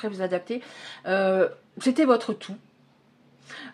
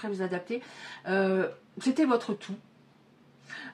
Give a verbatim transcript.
Après vous adapter. Euh, C'était votre tout.